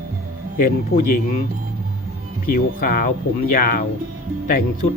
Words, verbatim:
เห็นผู้หญิงผิวขาวผมยาวแต่งชุด